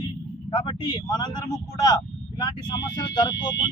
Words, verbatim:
కాబట్టి మనందరము కూడా ఇలాంటి సమస్యలు జరుపుకోకుండా